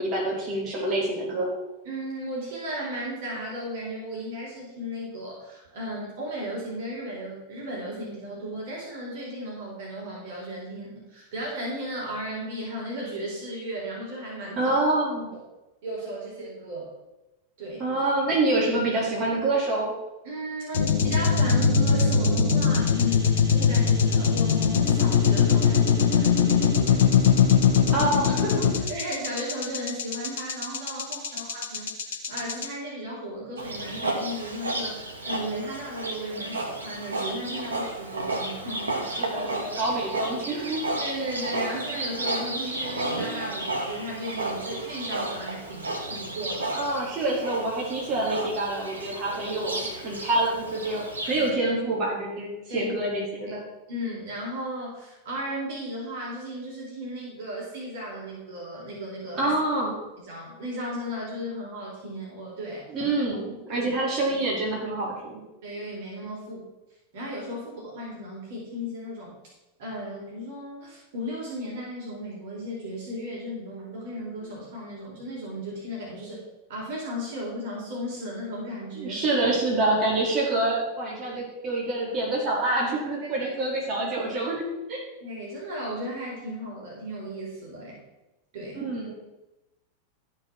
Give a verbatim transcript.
一般都听什么类型的歌？嗯，我听的还蛮杂的，我感觉我应该是听那个，嗯，欧美流行跟日本流日本流行比较多。但是呢，最近的话，我感觉我好像比较喜欢听比较喜欢听那 R and B，还有那个爵士乐，然后就还蛮经典哦，的，有时候这些歌，对。哦，那你有什么比较喜欢的歌手？嗯，比较喜欢的歌手的话，嗯，我感觉我从小学的时候开始就很喜欢周杰伦。哦，对，小学时候就很喜欢他，然后到了后面的话，可能呃，其他一些比较火的歌手也蛮喜欢听，比如说那个呃维他纳的歌我也蛮喜欢的，觉得他现在的曲风嗯很不错。高美妆。对对对，然后现在有时候会听一些 Lady Gaga 的歌，我觉得她最近最近这张的还挺不错的。啊，是的，是的，我还挺喜欢 Lady Gaga 的，觉得她很有很 talent，就是很有天赋吧，就是写对，歌这些的。嗯，然后 R and B 的话，最近就是听那个 S Z A 的那个那个那个 S 哦，那张，那张真的就是很好听，我对，嗯，而且她的声音也真的很好听。对，又也没那么复古。然后有时候复古的话，你可能可以听一些那种，呃，比如说五六十年代那种美国的一些爵士乐，就是很多蛮多黑人歌手唱那种，就那种你就听的感觉就是啊非常 chill、非常松弛的那种感觉。是的，是的，感觉适合晚上就用一个点个小蜡烛，或者喝个小酒什么的。对，真的，我觉得还挺好的，挺有意思的哎。对。嗯。